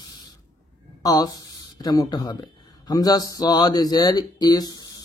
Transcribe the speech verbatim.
অস, এটা মোটা হবে। হামজা সদ জের ইস